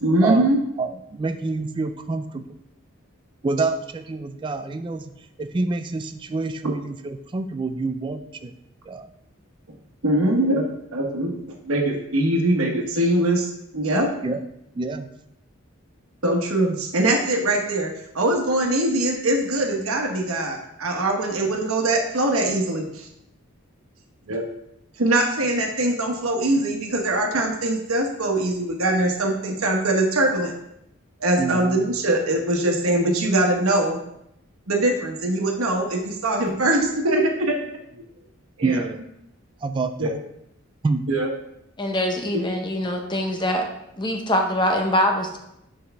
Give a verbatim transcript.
mm-hmm. uh, uh, making you feel comfortable without checking with God. He knows if he makes a situation where you feel comfortable, you won't check with God. Mm-hmm. Yeah, absolutely. Make it easy, make it seamless. Yep. Yeah. Yeah. So true. And that's it right there. Oh, it's going easy. It's, it's good. It's got to be God. I, I wouldn't, it wouldn't go that flow that easily. Yeah. I'm not saying that things don't flow easy, because there are times things does flow easy with God, and there's some times that is turbulent, as mm-hmm. um, Denisha it was just saying. But you got to know the difference, and you would know if you saw him first. Yeah. How about that? Yeah. And there's even, you know, things that we've talked about in Bible